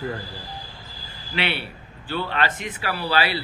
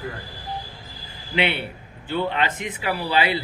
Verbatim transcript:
नहीं, जो आशीष का मोबाइल